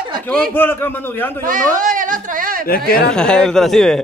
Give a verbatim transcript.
Que vos vos lo que vas manubreando, yo no. Oye, el otro, ya. Es que era el otro, así ve.